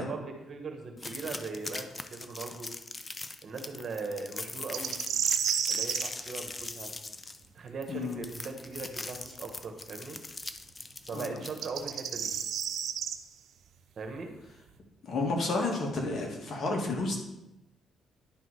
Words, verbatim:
بابليك فيجرز الكبيره زي بقى كريستيانو رونالدو، الناس المشهوره قوي اللي هي بتاعت كده بفلوسها تخليها تشارك في ايفنتات كبيره تجيب فلوس اكتر، فاهمني؟ فبقت شاطره قوي في الحته دي، فاهمني؟ هم بصراحه في حوار الفلوس